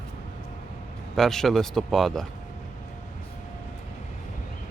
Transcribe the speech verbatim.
перше листопада.